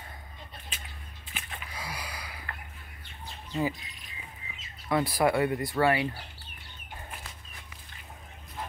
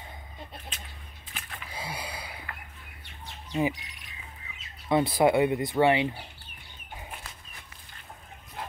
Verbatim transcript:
Man, I'm so over this rain.